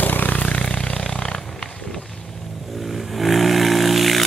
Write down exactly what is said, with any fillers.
(no speech)